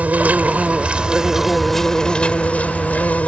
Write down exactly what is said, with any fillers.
(no speech)